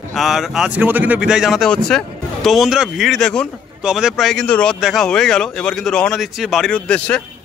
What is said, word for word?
আর আজকের মতো কিন্তু বিদায় জানাতে হচ্ছে। তো বন্ধুরা ভিড় দেখুন, তো আমাদের প্রায় কিন্তু রথ দেখা হয়ে গেল, এবার কিন্তু রওনা দিচ্ছি বাড়ির উদ্দেশ্যে।